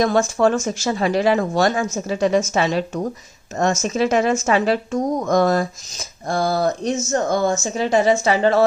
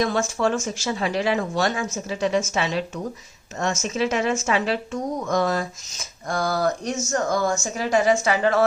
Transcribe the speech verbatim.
You must follow section one hundred one and Secretarial Standard two. Uh, Secretarial Standard two uh, uh, is uh, Secretarial Standard on